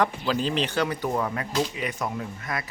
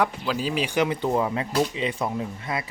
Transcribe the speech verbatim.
ครับวันนี้มีเครื่องเป็นตัว MacBook เอ สองหนึ่งห้า